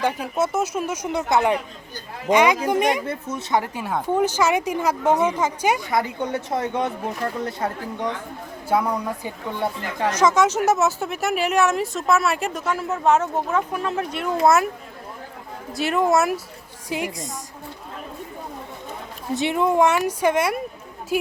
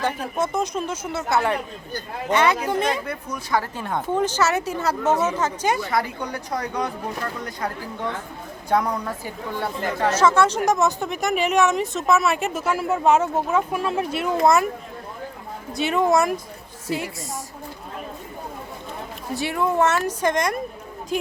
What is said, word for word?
দেখেন কত সুন্দর সুন্দর কালার, একদমই ফুল সাড়ে তিন হাত, ফুল সাড়ে তিন হাত বহর থাকছে। শাড়ি করলে ছয় গজ, বোরকা করলে সাড়ে তিন গজ, জামা ওড়না সেট করলে আপনি সকাল সন্ধ্যা বস্ত্র বিতান, রেলওয়ে আর্মি সুপার মার্কেট, দোকান নম্বর বারো, Bogura. Phone number zero one zero one six zero one seven